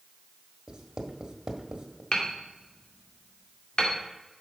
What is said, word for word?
(no speech)